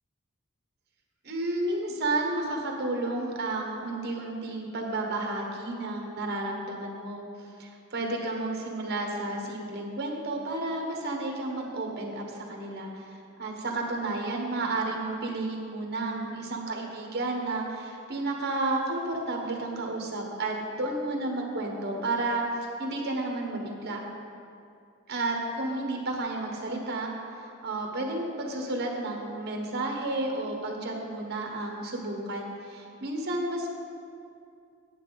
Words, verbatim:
Hmm, minsan makakatulong ang unti-unting pagbabahagi ng nararamdaman mo. Pwede kang magsimula sa simpleng kwento para masanay kang mag-open up sa kanila. At sa katunayan, maaari mong piliin muna ang isang kaibigan na pinaka-komportable kang kausap at doon muna magkwento para hindi ka na naman mabigla. At kung hindi pa kaya magsalita, ah, puwedeng pagsusulat ng mensahe o pag-chat muna ang subukan. Minsan mas